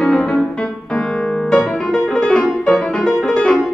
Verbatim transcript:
(no speech)